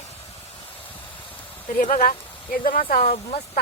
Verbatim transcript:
तर हे बघा एकदम असा मस्त